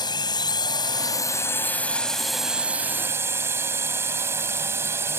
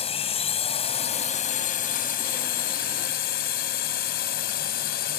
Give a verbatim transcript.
(no speech)